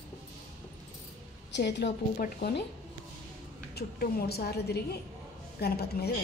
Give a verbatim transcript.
చేతిలో పువ్వు పట్టుకొని చుట్టూ మూడు సార్లు తిరిగి గణపతి మీద